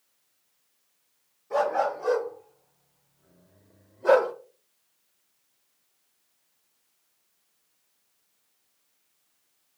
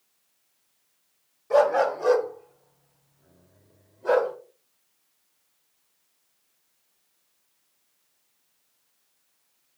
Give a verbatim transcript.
(no speech)